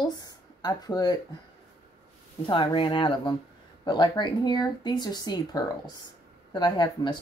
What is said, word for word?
I put until I ran out of them. But like right in here, these are seed pearls that I have from a